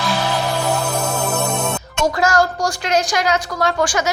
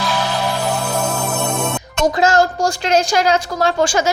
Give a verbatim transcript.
Ukhra আউটপোস্টের SI রাজকুমার প্রসাদের